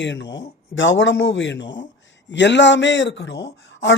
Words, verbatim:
வேணும், கவனமும் வேணும், எல்லாமே இருக்கணும்.